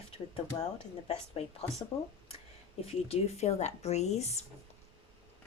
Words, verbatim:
with the world in the best way possible. If you do feel that breeze,